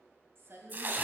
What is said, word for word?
Salut.